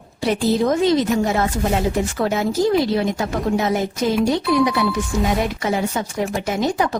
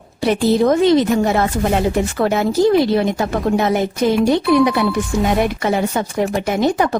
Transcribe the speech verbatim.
ప్రతిరోజు ఈ విధంగా రాశి ఫలాలు తెలుసుకోవడానికి వీడియోని తప్పకుండా లైక్ చేయండి. క్రింద కనిపిస్తున్న రెడ్ కలర్ సబ్స్క్రైబ్ బటన్ ని తప్పకుండా